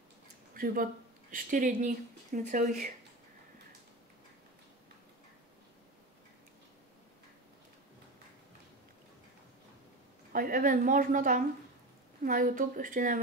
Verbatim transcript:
zhruba čtyři dny, necelých. Live event možno tam na YouTube, ešte neviem.